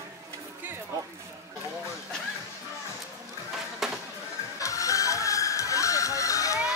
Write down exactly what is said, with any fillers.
어?